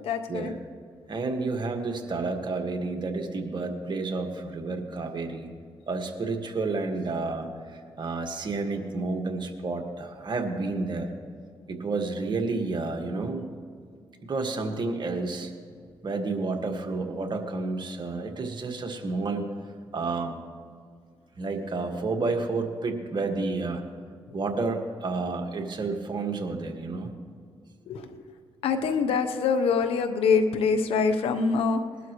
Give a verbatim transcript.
That's Yeah. correct. And you have this Tala Kaveri, that is the birthplace of River Kaveri, a spiritual and uh, uh, scenic mountain spot. I have been there. It was really, uh, you know, it was something else where the water flow, water comes. Uh, it is just a small, uh, like a four by four pit where the uh, water uh, itself forms over there, you know. I think that's the really a great place, right? From uh,